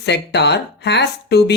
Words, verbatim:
sector has to be